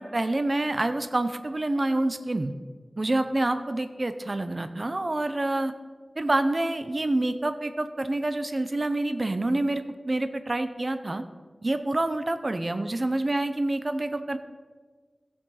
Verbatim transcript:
पहले मैं I was comfortable in my own skin. मुझे अपने आप को देख के अच्छा लग रहा था और अ, फिर बाद में ये मेकअप-वेकअप करने का जो सिलसिला मेरी बहनों ने मेरे को मेरे पे ट्राई किया था, ये पूरा उल्टा पड़ गया। मुझे समझ में आया कि मेकअप-वेकअप कर